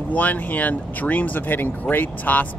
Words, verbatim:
One hand dreams of hitting great toss